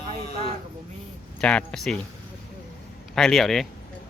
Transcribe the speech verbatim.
ไพ่ตากับบ่มีจาดสิไพ่เหลี่ยวดิ